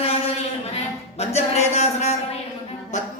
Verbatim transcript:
पञ्चप्रेतासन